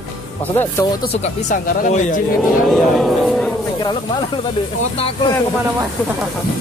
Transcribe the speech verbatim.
Maksudnya cowok tuh suka pisang karena kan oh, iya, iya, itu kan. Iya, iya. Pikiran lo kemana lo tadi? Otak lo yang kemana-mana.